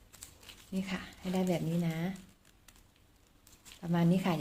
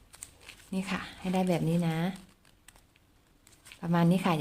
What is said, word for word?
นี่ค่ะให้ได้แบบนี้นะประมาณนี้ค่ะ